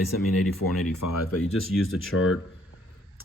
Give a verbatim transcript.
They sent me an eighty-four and eighty-five, but you just use the chart